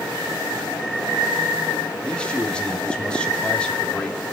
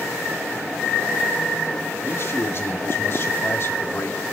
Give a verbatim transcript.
These few examples must suffice at the rate